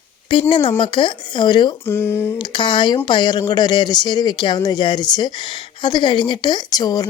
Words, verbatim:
പിന്നെ നമുക്ക് ഒരു കായും പയറും കൂടെ ഒരു എരിശ്ശേരി വെക്കാമെന്ന് വിചാരിച്ച് അത് കഴിഞ്ഞിട്ട് ചോറിന്